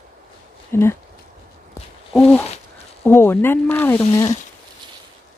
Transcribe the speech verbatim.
เห็นนะโอ้โหแน่นมากเลยตรงเนี้ย